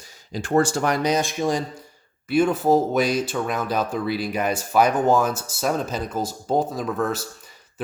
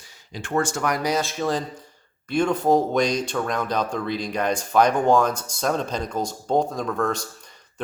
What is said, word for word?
And towards Divine Masculine, beautiful way to round out the reading, guys. Five of Wands, Seven of Pentacles, both in the reverse.